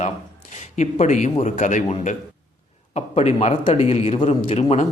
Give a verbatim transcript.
இப்படியும் ஒரு கதை உண்டு. அப்படி மரத்தடியில் இருவரும் திருமணம்